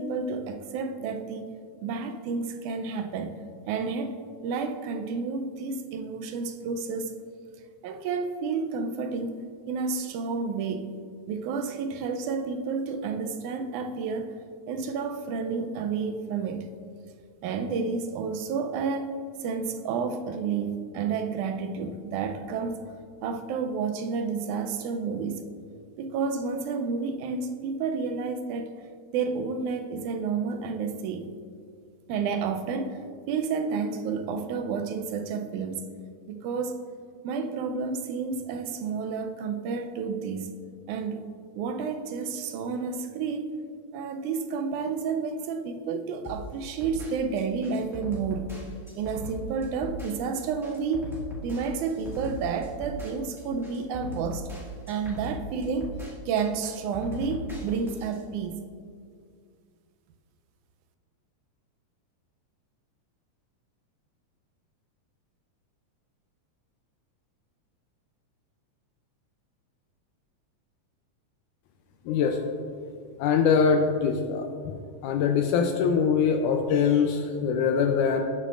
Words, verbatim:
people to accept that the bad things can happen and yet life continue these emotions process and can feel comforting in a strong way because it helps our people to understand a fear instead of running away from it. And there is also a sense of relief and a gratitude that comes after watching a disaster movies because once a movie ends people realize that their own life is a normal and a safe, and I often feel so thankful after watching such a films because my problem seems as smaller compared to this and what I just saw on a screen. Uh, this comparison makes a people to appreciate their daily life and more. In a simple term, disaster movie reminds the people that the things could be a worst, and that feeling can strongly brings a peace. Yes, and uh, dis- uh, and a disaster movie often rather than